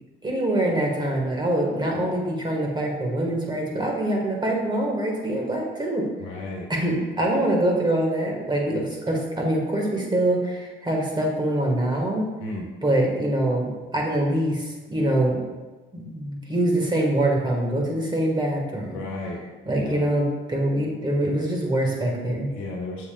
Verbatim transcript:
Anywhere in that time, like, I would not only be trying to fight for women's rights, but I'll be having to fight for my own rights being Black too. I don't wanna go through all that, like, we us us I mean, of course, we still have stuff going on now, but, you know, I can at least, you know, use the same water fountain, go to the same bathroom. Like, you know, there would be there it was just worse back then.